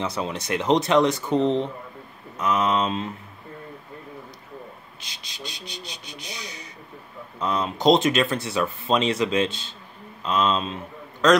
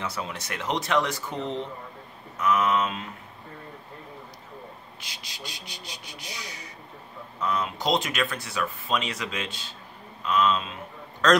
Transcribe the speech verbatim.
else I want to say. The hotel is cool. Um, um, culture differences are funny as a bitch. Um, early